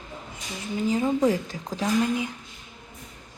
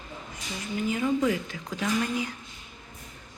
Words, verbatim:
Що ж мені робити? Куди мені?